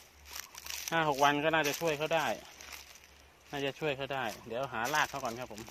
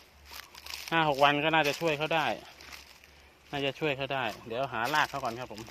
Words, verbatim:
ห้าหกวันก็น่าจะช่วยเขาได้น่าจะช่วยเขาได้เดี๋ยวหารากเขาก่อนครับผม